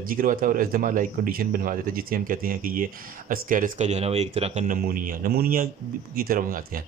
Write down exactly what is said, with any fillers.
जी करवाता है और अस्थमा लाइक कंडीशन बनवा देता है, जिससे हम कहते हैं कि ये अस्कैरिस का जो है ना वो एक तरह का नमूनिया नमूनिया की तरफ आते हैं।